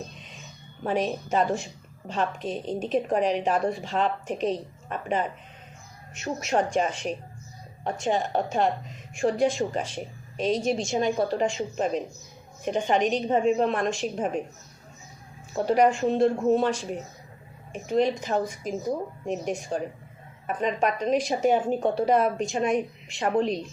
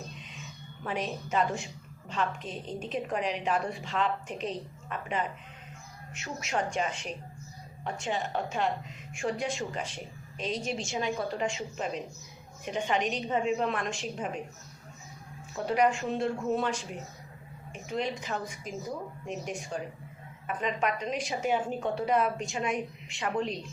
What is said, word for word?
মানে দ্বাদশ ভাবকে ইন্ডিকেট করে, আর এই দ্বাদশ ভাব থেকেই আপনার সুখ সজ্জা আসে, আচ্ছা অর্থাৎ শয্যা সুখ আসে। এই যে বিছানায় কতটা সুখ পাবেন, সেটা শারীরিকভাবে বা মানসিকভাবে কতটা সুন্দর ঘুম আসবে, এই টুয়েলভ হাউস কিন্তু নির্দেশ করে। আপনার পার্টনারের সাথে আপনি কতটা বিছানায় সাবলীল,